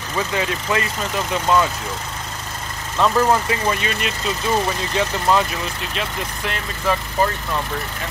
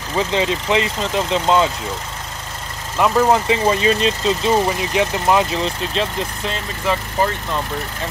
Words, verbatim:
with the replacement of the module. Number one thing what you need to do when you get the module is to get the same exact part number and